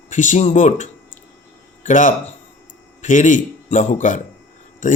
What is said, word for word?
Fishing boat, crab, ফেরি না হুকার?